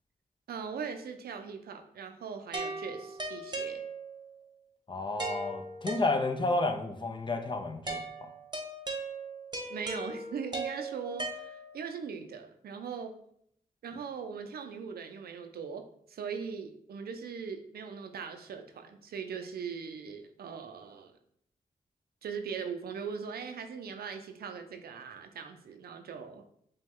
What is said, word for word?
嗯，我也是跳 hip hop，然后还有 jazz 一些。哦，听起来能跳到两个舞风，应该跳蛮久的吧？没有，应该说，因为是女的，然后然后我们跳女舞的人又没那么多，所以我们就是没有那么大的社团，所以就是呃，就是别的舞风就问说，哎、还是你要不要一起跳个这个啊？这样子，然后就